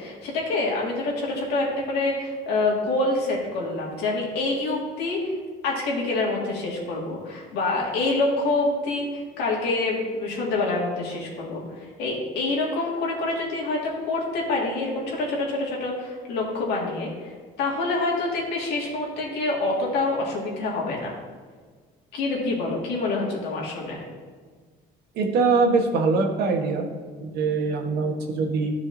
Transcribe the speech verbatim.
সেটাকে আমি ধরো ছোট ছোট একটা করে গোল সেট করলাম যে আমি এই অবধি আজকে বিকেলের মধ্যে শেষ করব, বা এই লক্ষ্য অবধি কালকে সন্ধ্যেবেলার মধ্যে শেষ করব। এই এইরকম করে করে যদি হয়তো করতে পারি, এরকম ছোট ছোট ছোট ছোট লক্ষ্য বানিয়ে, তাহলে হয়তো দেখবে শেষ মুহূর্তে গিয়ে অতটাও অসুবিধা হবে না। কি কি বলো, কি মনে হচ্ছে তোমার শুনে? এটা বেশ ভালো একটা আইডিয়া যে আমরা হচ্ছে যদি